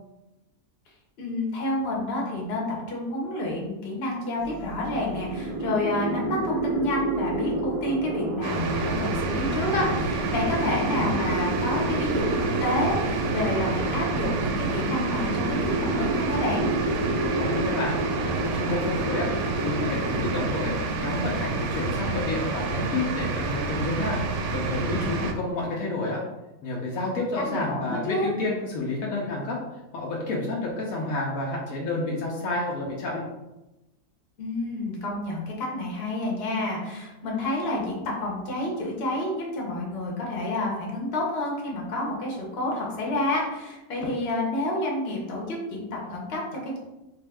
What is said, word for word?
Ừm, theo mình á, thì nên tập trung huấn luyện kỹ năng giao tiếp rõ ràng nè, rồi, ờ, nắm bắt thông tin nhanh và biết ưu tiên cái việc nào thì mình nên xử lý trước á. Bạn có thể nào mà có cái ví dụ thực tế về, ờ, việc áp dụng những cái kỹ năng này trong cái tình huống mới không hả bạn? Có luôn các bạn. Trong mô phỏng vấn thì mình có thể tự động có thể nắm vận hành, chuyển sang gọi điện hoặc nhắn tin để mình dùng ha. Đồng thời ghi chú thành công mọi cái thay đổi á. Nhờ cái giao tiếp rõ Cách này ràng ổn đó và biết ưu chứ. tiên xử lý các đơn hàng gấp, họ vẫn kiểm soát được các dòng hàng và hạn chế đơn bị giao sai hoặc là bị chậm. Ừm, công nhận cái cách này hay à nha. Mình thấy là diễn tập phòng cháy, chữa cháy giúp cho mọi người có thể, à, phản ứng tốt hơn khi mà có một cái sự cố thật xảy ra. Vậy thì, ờ, nếu doanh nghiệp tổ chức diễn tập khẩn cấp cho cái